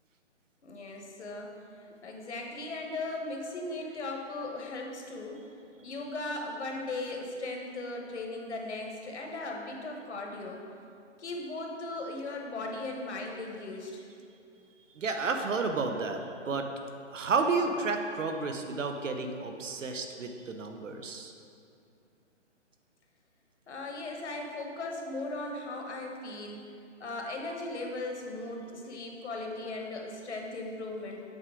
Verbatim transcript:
Yes, uh, exactly, and uh, mixing it up uh, helps too. Yoga one day, strength uh, training the next, and a bit of cardio. Keep both uh, your body and mind engaged. Yeah, I've heard about that, but how do you track progress without getting obsessed with the numbers? Uh, yes, I focus more on how I feel, uh, energy levels, mood, sleep quality, and uh, strength improvement.